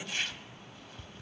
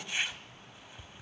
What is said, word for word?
(no speech)